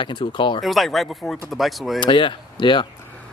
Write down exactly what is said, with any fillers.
back into a car. It was like right before we put the bikes away. Yeah, yeah.